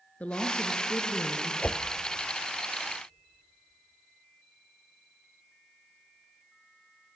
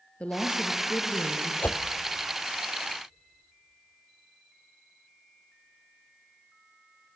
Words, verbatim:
The loss of its goodwill.